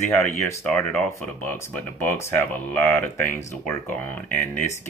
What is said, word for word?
See how the year started off for the Bucks, but the Bucks have a lot of things to work on, and this